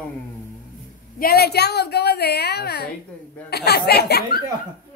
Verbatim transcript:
Ya le echamos, ¿cómo se llama? Aceite. Aceite.